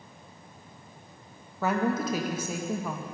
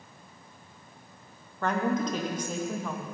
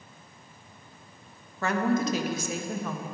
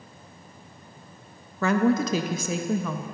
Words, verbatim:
where I'm going to take you safely home.